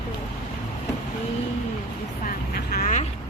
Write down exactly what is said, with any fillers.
นี่ฝั่งนะคะ